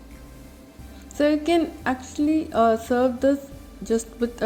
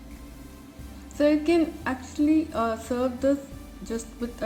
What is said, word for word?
So you can actually uh, serve this just with